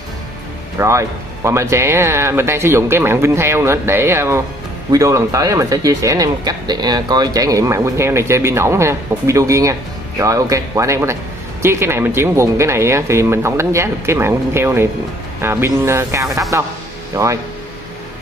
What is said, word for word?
Rồi, và mình sẽ mình đang sử dụng cái mạng Vintel nữa, để uh, video lần tới mình sẽ chia sẻ anh em cách để uh, coi trải nghiệm mạng Vintel này chơi pin ổn ha, một video riêng nha. Rồi ok, qua đây có đây. Chứ cái này mình chuyển vùng cái này uh, thì mình không đánh giá được cái mạng Vintel này pin uh, uh, cao hay thấp đâu. Rồi